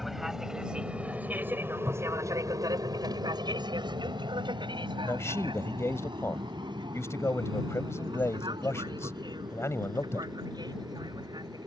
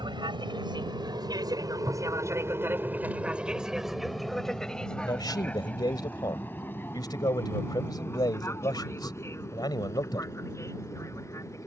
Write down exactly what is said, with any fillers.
Now she that he gazed upon used to go into a crimson blaze of blushes when anyone looked at her.